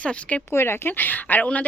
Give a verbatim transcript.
Subscribe করে রাখেন। আর ওনাদের